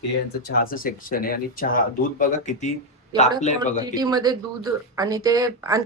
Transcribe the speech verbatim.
हे यांचं चहाचं सेक्शन आहे आणि चहा दूध बघा किती तापलंय बघा. मध्ये दूध आणि ते